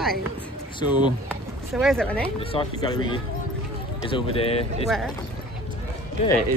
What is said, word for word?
Right. So. So where is it, Renee? The Saki Gallery is over there. It's, where? Yeah. It